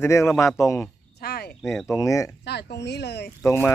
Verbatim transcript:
ทีนี้เรามาตรงใช่นี่ตรงนี้ใช่ตรงนี้เลยตรงมา